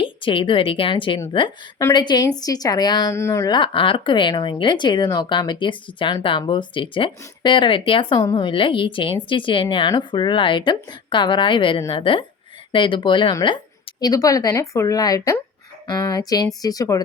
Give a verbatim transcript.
ചെയ്തു വരികയാണ് ചെയ്യുന്നത്. നമ്മുടെ ചെയിൻ സ്റ്റിച്ച് അറിയാവുന്നുള്ള ആർക്ക് വേണമെങ്കിലും ചെയ്ത് നോക്കാൻ പറ്റിയ സ്റ്റിച്ചാണ് താംബൂ സ്റ്റിച്ച്. വേറെ വ്യത്യാസമൊന്നുമില്ല, ഈ ചെയിൻ സ്റ്റിച്ച് തന്നെയാണ് ഫുള്ളായിട്ടും കവറായി വരുന്നത്. ഇതുപോലെ നമ്മൾ ഇതുപോലെ തന്നെ ഫുള്ളായിട്ടും ചെയിൻ സ്റ്റിച്ച് കൊടുത്ത്